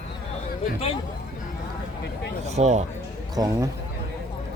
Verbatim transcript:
คอกของ